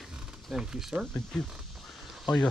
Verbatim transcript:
Thank you, sir. Thank you. Oh, you got